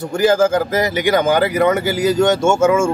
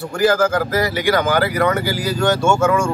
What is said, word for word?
शुक्रिया अदा करते हैं, लेकिन हमारे ग्राउंड के लिए जो है दो करोड़